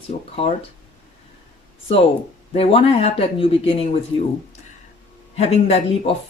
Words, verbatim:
It's your card. So they want to have that new beginning with you, having that leap of